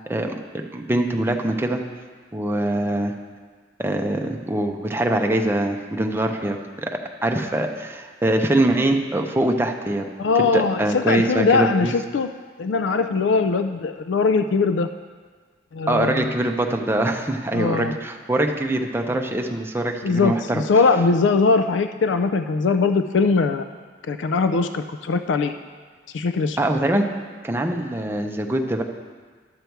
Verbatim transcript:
آه، بنت ملاكمة كده، و آه، وبتحارب على جايزة مليون دولار. هي عارف آه، آه، الفيلم ايه، فوق وتحت. هي بتبدأ اه آه، تصدق كويس، الفيلم بعد كده ده انا تبوظ. شفته، لان انا عارف اللي هو الواد اللي هو الراجل الكبير ده. اه الراجل اه, الكبير البطل ده ايوه الراجل. آه هو راجل كبير، انت ما تعرفش اسمه، بس هو راجل كبير بالظبط. محترم. بس هو لا بيظهر ظهر في حاجات كتير عامة، كان ظهر برضه في فيلم آه، كان كان اخد اوسكار، كنت اتفرجت عليه بس مش فاكر اسمه. اه هو تقريبا كان عامل ذا جود